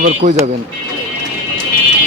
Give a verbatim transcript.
আবার কই যাবেন?